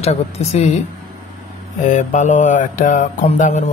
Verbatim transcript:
চেষ্টা করতেছি ভালো একটা কম দামের